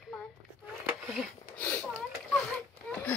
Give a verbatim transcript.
Come on. Come on. Come on.